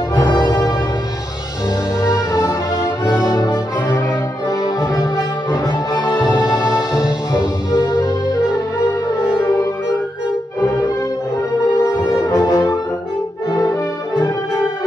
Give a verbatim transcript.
(no speech)